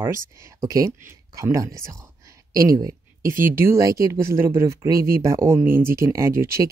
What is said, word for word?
cars. Okay, calm down. Anyway, if you do like it with a little bit of gravy, by all means, you can add your chicken.